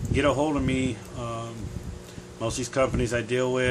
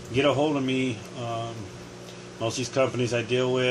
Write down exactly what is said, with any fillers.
get a hold of me. Um, most of these companies I deal with